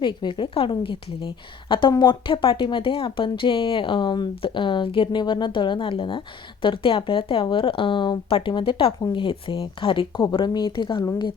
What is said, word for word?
वेगवेगळे काढून घेतलेले. आता मोठ्या पाटीमध्ये आपण जे गिरणीवरनं दळण आलं ना तर ते आपल्याला त्यावर पाटीमध्ये टाकून घ्यायचे. खारीक खोबरं मी इथे घालून घेतलं.